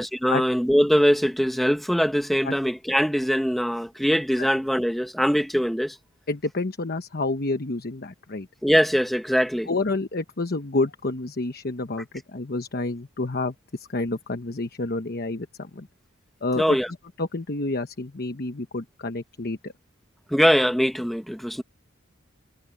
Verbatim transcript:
you know, in both the ways, it is helpful. At the same but time, it can design, uh, create disadvantages. I'm with you in this. it depends on us how we are using that, right? Yes, yes, exactly. Overall, it was a good conversation about it. I was dying to have this kind of conversation on A I with someone. Uh, Oh, it yeah. was good talking to you, Yasin. Maybe we could connect later. Yeah, yeah, me too, me too. It was